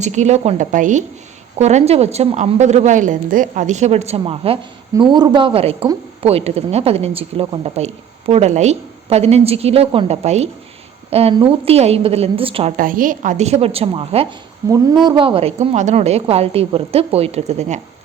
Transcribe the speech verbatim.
அஞ்சு கிலோ கொண்ட பை குறைஞ்சபட்சம் ஐம்பது ரூபாயிலேருந்து அதிகபட்சமாக நூறுரூபா வரைக்கும் போயிட்டுருக்குதுங்க. பதினஞ்சு கிலோ கொண்ட பை. புடலை பதினஞ்சு கிலோ கொண்ட பை நூற்றி ஐம்பதுலேருந்து ஸ்டார்ட் ஆகி அதிகபட்சமாக முந்நூறுரூவா வரைக்கும் அதனுடைய குவாலிட்டியை பொறுத்து போயிட்டுருக்குதுங்க.